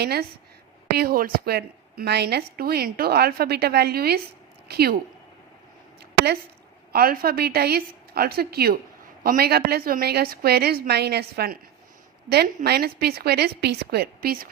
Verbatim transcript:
minus p whole square minus two into alpha beta value is q plus alpha beta is also q. Omega plus omega square is minus one. Then minus p square is p square. p square